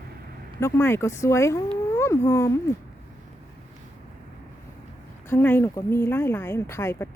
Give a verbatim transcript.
ดอกไม้ก็สวยหอมหอมข้างในหนูก็มีหลายหลายถ่ายประ